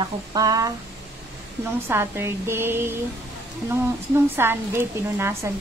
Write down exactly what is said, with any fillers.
Ako pa, nung Saturday, nung, nung Sunday, pinunasan